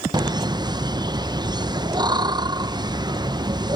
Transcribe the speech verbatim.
(no speech)